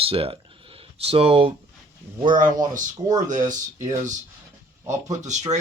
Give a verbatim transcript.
set. So where I want to score this is I'll put the straight